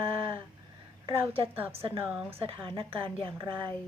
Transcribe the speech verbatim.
เราจะตอบสนองสถานการณ์อย่างไร